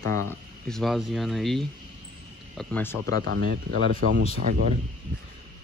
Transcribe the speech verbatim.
Tá esvaziando aí. Vai começar o tratamento. A galera foi almoçar agora.